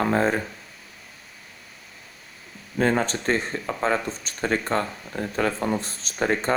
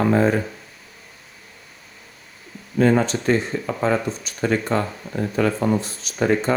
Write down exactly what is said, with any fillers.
kamer, znaczy tych aparatów cztery K, telefonów z cztery K.